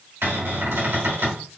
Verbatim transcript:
(no speech)